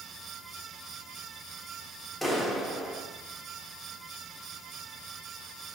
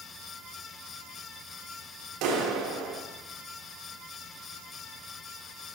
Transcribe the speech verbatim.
(no speech)